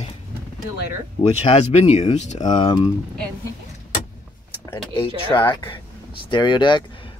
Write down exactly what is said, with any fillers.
later, which has been used. Um, and an eight track stereo deck.